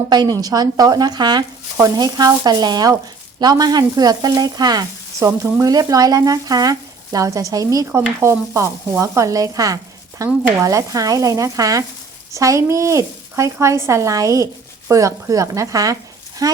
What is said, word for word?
ลงไปหนึ่งช้อนโต๊ะนะคะคนให้เข้ากันแล้วเรามาหั่นเผือกกันเลยค่ะสวมถุงมือเรียบร้อยแล้วนะคะเราจะใช้มีดคมๆปอกหัวก่อนเลยค่ะทั้งหัวและท้ายเลยนะคะใช้มีดค่อยๆสไลด์เปลือกเผือกนะคะ